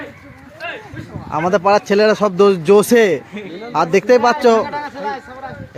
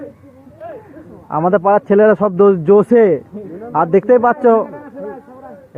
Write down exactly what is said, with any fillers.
আমাদের পাড়ার ছেলেরা সব জোশে, আর দেখতেই পাচ্ছ